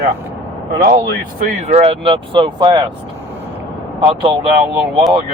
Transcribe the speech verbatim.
Yeah, and all these fees are adding up so fast. I told Al a little while ago,